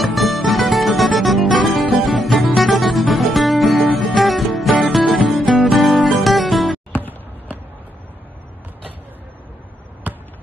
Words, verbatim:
(no speech)